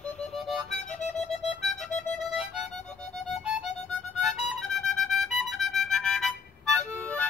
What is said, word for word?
(no speech)